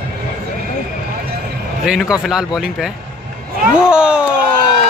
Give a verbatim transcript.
रेणुका फिलहाल बॉलिंग पे है। वो